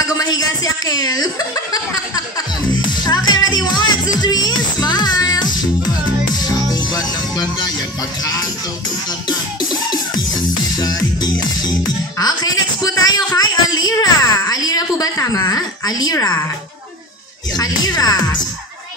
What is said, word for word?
Bago mahiga si Akel. Okay, ready? One, two, three, smile. Kauban ng bandayan, pagkaanto ng tanda. Okay, next po tayo kay Alira. Alira po ba tama? Alira. Alira.